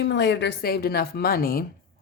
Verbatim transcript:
accumulated or saved enough money